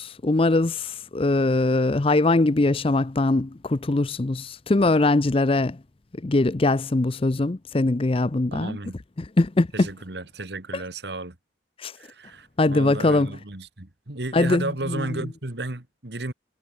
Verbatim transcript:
Umarız e, hayvan gibi yaşamaktan kurtulursunuz. Tüm öğrencilere gel- gelsin bu sözüm senin gıyabında. Amin. Teşekkürler. Teşekkürler. Sağ olun. Hadi Allah bakalım. razı olsun. İyi, iyi, hadi Hadi. abla o zaman görüşürüz. Ben gireyim.